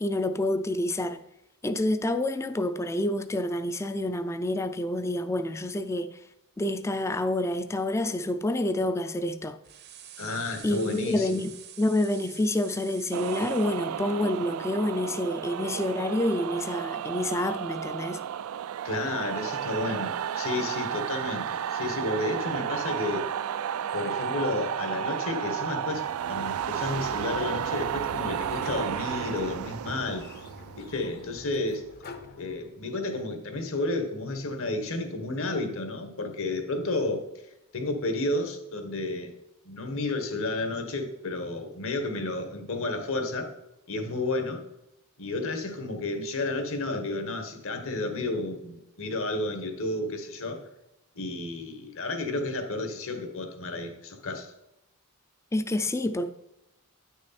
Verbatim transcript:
y no lo puedo utilizar. Entonces está bueno porque por ahí vos te organizás de una manera que vos digas, bueno, yo sé que de esta hora a esta hora se supone que tengo que hacer esto Ah, está y no me, buenísimo. bene- no me beneficia usar el celular, bueno, pongo el bloqueo en ese, en ese horario y en esa, en esa app, ¿me entendés? Claro, eso está bueno. Sí, sí, totalmente. Sí, sí, porque de hecho me pasa que, por ejemplo, a la noche, que encima después, cuando usás el celular a la noche, después como que te cuesta dormir o dormís mal, ¿viste? Entonces, eh, me di cuenta como que también se vuelve, como vos decías, una adicción y como un hábito, ¿no? Porque de pronto tengo periodos donde no miro el celular a la noche, pero medio que me lo impongo a la fuerza y es muy bueno. Y otras veces como que llega la noche y no, digo, no, si te- antes de dormir uh, miro algo en YouTube, qué sé yo, y la verdad que creo que es la peor decisión que puedo tomar ahí, en esos casos. Es que sí,